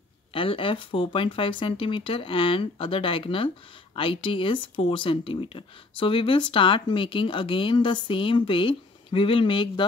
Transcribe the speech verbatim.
L F four point five centimeter and other diagonal I T is four centimeter. So we will start making again the same way. We will make the